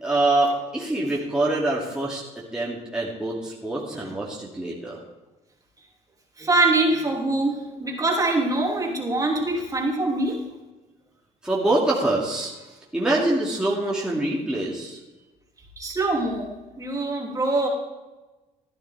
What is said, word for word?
Uh, if we recorded our first attempt at both sports and watched it later. Funny for who? Because I know it won't be funny for me. For both of us, imagine the slow motion replays. Slow mo. You bro.